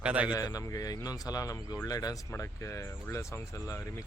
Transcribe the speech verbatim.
ನಮಗೆ ಇನ್ನೊಂದ್ಸಲ ನಮ್ಗೆ ಒಳ್ಳೆ ಡ್ಯಾನ್ಸ್ ಮಾಡೋಕ್ಕೆ ಒಳ್ಳೆ ಸಾಂಗ್ಸ್ ಎಲ್ಲ ರಿಮಿಕ್ಸ್